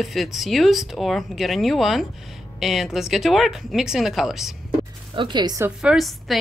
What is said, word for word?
if it's used or get a new one. And let's get to work mixing the colors. Okay, so first thing